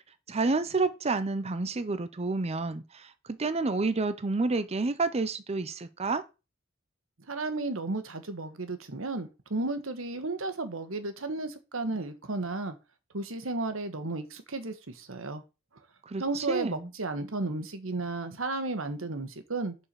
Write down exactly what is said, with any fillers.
자연스럽지 않은 방식으로 도우면 그때는 오히려 동물에게 해가 될 수도 있을까? 사람이 너무 자주 먹이를 주면 동물들이 혼자서 먹이를 찾는 습관을 잃거나 도시 생활에 너무 익숙해질 수 있어요. 평소에 그렇지? 먹지 않던 음식이나 사람이 만든 음식은